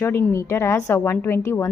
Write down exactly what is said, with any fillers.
in meter as uh, one twenty-one